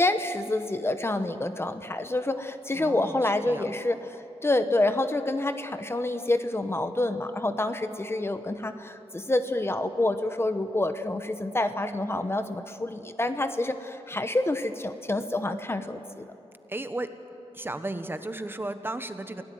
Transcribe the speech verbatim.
坚持自己的这样的一个状态。所以说其实我后哦，来这样。就也是对对，然后就是跟他产生了一些这种矛盾嘛，然后当时其实也有跟他仔细地去聊过，就是说如果这种事情再发生的话，我们要怎么处理，但是他其实还是就是挺挺喜欢看手机的。诶，我想问一下，就是说当时的这个